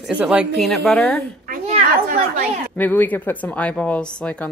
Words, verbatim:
Is it like peanut butter? I think yeah, that's like. Maybe we could put some eyeballs like on